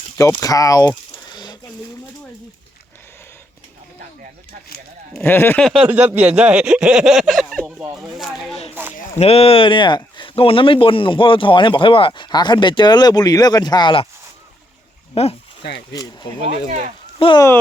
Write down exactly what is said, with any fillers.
จบข่าวแล้วก็ลืมมาด้วยสิเอาไปตากแดดรสชาติเปลี่ยนแล้วนะรสชาติเปลี่ยนใช่บ่งบอกเลยว่าให้เลิกแล้วเออเนี่ยก็วันนั้นไม่บนหลวงพ่อทอเนี่ยบอกให้ว่าหาคันเบ็ดเจอเลิกบุหรี่เลิกกัญชาล่ะใช่พี่ผมก็ลืมเลยเออ